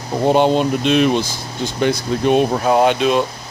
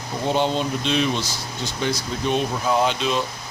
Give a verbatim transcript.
But what I wanted to do was just basically go over how I do it